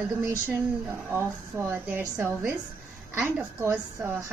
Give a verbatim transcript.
amalgamation of uh, their service, and of course uh,